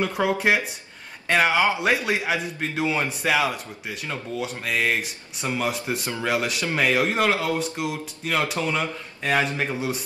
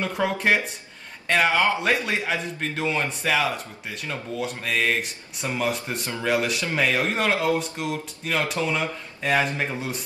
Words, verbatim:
the croquettes. And I, lately, I just been doing salads with this. You know, boil some eggs, some mustard, some relish, some mayo. You know, the old school, you know, tuna. And I just make a little